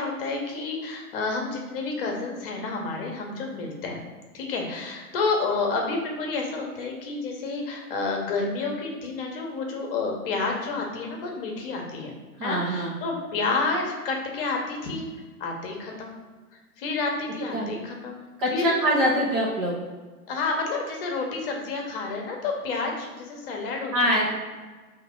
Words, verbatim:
होता है कि अ, हम जितने भी कज़िन्स हैं ना हमारे, हम जब मिलते हैं, ठीक है? तो अ, अभी मेमोरी ऐसा होता है कि जैसे अ, गर्मियों के दिन है जो वो जो अ, प्याज़ जो आती है ना बहुत मीठी आती है, है ना? हाँ, हाँ। तो प्याज़ कट के आती थी, आते ही खत्म, फिर आती थी, अच्छा, आते ही खत्म, फिर कच्चा खा खत्म। जाते थे आप लोग? हाँ, मतलब जैसे रोटी सब्जियाँ खा रहे हैं ना तो प्याज़ जैसे सैलेड होती हाँ, है ना